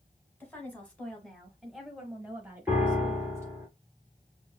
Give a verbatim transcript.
The fun is all spoiled now, and everyone will know about it before school closed.